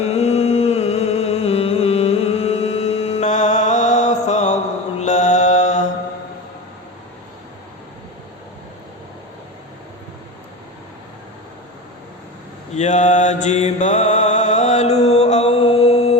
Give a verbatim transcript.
يا جبال